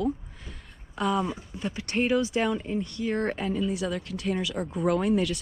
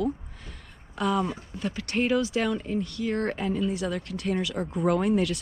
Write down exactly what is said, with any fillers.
Um, the potatoes down in here and in these other containers are growing. They just